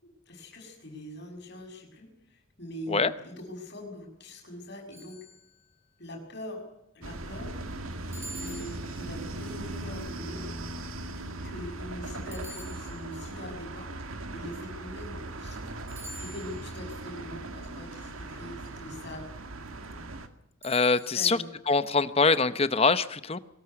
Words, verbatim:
C'est sûr, c'était les Indiens, je sais plus, mais Ouais. hydrophobes ou quelque chose comme ça et donc la peur la peur de il avait tellement peur de l'eau qu'il s'y battait pour se s'y laver pas et le fait que même c'était le stade féminin à ce moment-là qui c'était c'était ça Heu, tu es ça sûr que tu es pas en train de parler d'un quai de rage plutôt?